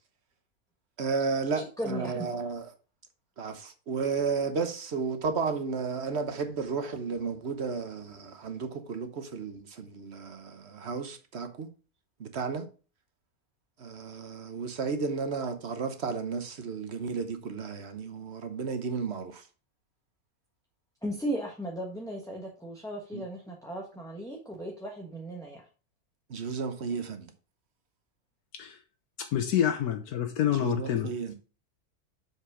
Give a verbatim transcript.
آآ لأ شكرًا لك. آآ العفو، وبس وطبعًا أنا باحب الروح اللي موجودة عندكم كلّكم في ال في الhouse بتاعكم بتاعنا. آآ وسعيد إن أنا اتعرّفت على الناس الجميلة دي كلّها يعني، وربنا يديم المعروف. ميرسي يا أحمد، ربنا يسعدك، وشرف لينا إن إحنا اتعرّفنا عليك وبقيت واحد مننا يعني. Je vous en prie يا فندم. ميرسي يا أحمد، شرفتنا Je vous en ونورتنا. prie.